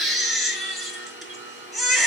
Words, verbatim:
(no speech)